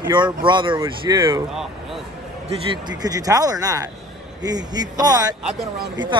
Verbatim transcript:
Your brother was you. Oh, really? Did you? Could you tell or not? He he thought. I mean, I've been around him. He thought.